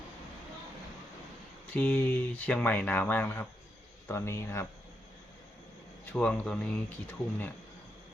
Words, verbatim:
ที่เชียงใหม่หนาวมากนะครับตอนนี้นะครับช่วงตัวนี้กี่ทุ่มเนี่ย